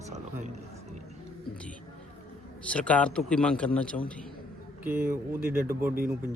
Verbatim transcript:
ਸਾਲ ਹੋ ਗਏ ਜੀ। ਸਰਕਾਰ ਤੋਂ ਕੋਈ ਮੰਗ ਕਰਨਾ ਚਾਹੁੰਦੀ ਕਿ ਉਹਦੀ ਡੈੱਡ ਬੋਡੀ ਨੂੰ